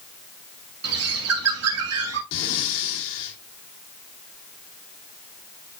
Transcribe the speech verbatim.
(no speech)